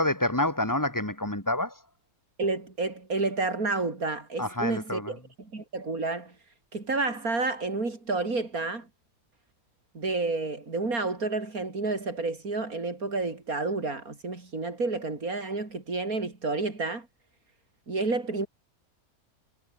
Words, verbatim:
de Eternauta, ¿no? La que me comentabas. El, el- el Eternauta es Ajá, el una serie Eternauta. espectacular que está basada en una historieta de, de un autor argentino desaparecido en época de dictadura. O sea, imagínate la cantidad de años que tiene la historieta y es la primera